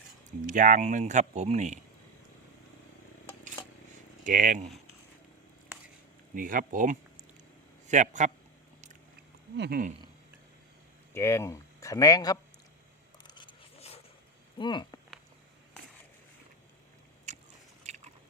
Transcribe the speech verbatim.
อย่างหนึ่งครับผมนี่แกงนี่ครับผมแซ่บครับแกงขะแนงครับอืม